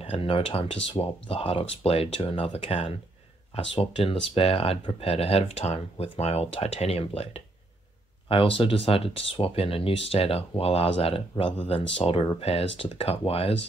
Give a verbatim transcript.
and no time to swap the Hardox blade to another can, I swapped in the spare I'd prepared ahead of time with my old titanium blade. I also decided to swap in a new stator while I was at it rather than solder repairs to the cut wires,